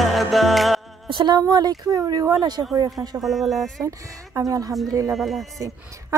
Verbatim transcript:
আসসালামু আলাইকুম এভরিওয়ান, আশা করি আপনারা সকলে ভালো আছেন। আমি আলহামদুলিল্লাহ ভালো আছি।